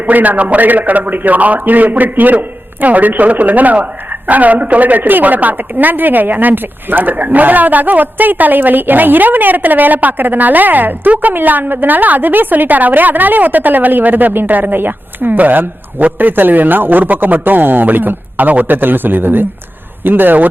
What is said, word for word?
எப்படி நாங்க முறைகளை கடைபிடிக்கணும், இது எப்படி தீரும் அப்படின்னு சொல்ல சொல்லுங்க. நாங்க வந்து தொலைக்காட்சியில பாத்துக்க. நன்றிங்க ஐயா, நன்றி. முதலாவதாக ஒற்றை தலைவலி, ஏன்னா இரவு நேரத்துல வேலை பாக்குறதுனால தூக்கம் இல்லாததுனால அதுவே சொல்லிட்டாரு அவரே, அதனாலே ஒற்றை தலைவலி வருது அப்படின்றாருங்க ஐயா. இப்ப ஒற்றை தலைவலினா ஒரு பக்கம் மட்டும் வலிக்கும், அதான் ஒற்றை தலைவலி சொல்லிடுறது. இந்த